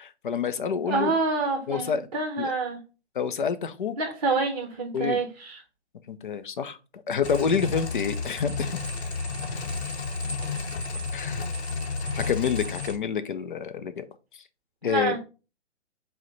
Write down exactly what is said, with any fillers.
فلمّا يسأله قُل له آه لو س ل فهمتها. لو سألت أخوك لأ ثواني ما قولي له. فهمتهاش. ما فهمتيهاش صح؟ طب قولي لي فهمتِ إيه؟ هاكمّل لِك، هاكمّل لِك ال الإجابة. آآ نعم.